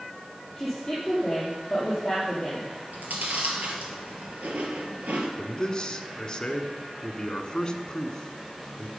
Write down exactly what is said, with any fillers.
She skipped away, but was back again. And this, I said, will be our first proof, and